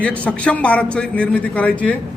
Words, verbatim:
एक सक्षम भारतची निर्मिती करायची आहे।